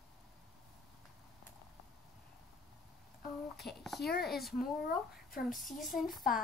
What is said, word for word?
Okay, here is Moro from season five.